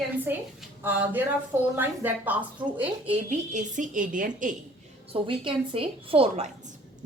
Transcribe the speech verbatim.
can say uh, there are four lines that pass through A, A, B, A, C, A, D and A. So we can say four lines.